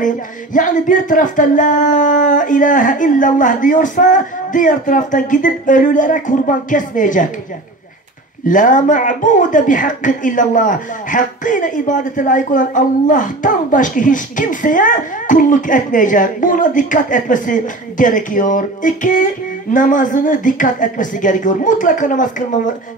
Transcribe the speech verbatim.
Yani bir taraftan la ilahe illallah diyorsa diğer taraftan gidip ölülere kurban kesmeyecek. La ma'bude bihakkin illallah. Hakkıyla ibadete layık olan Allah'tan başka hiç kimseye kulluk etmeyecek. Buna dikkat etmesi gerekiyor. İki, namazını dikkat etmesi gerekiyor. Mutlaka namaz kılmamı